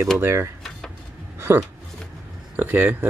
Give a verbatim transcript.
Table there. Huh. Okay.